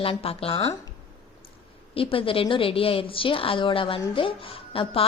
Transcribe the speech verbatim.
பார்க்கலாம். இப்போ இது ரெண்டும் ரெடி ஆயிருச்சு. அதோட வந்து